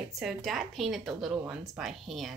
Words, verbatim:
So Dad painted the little ones by hand.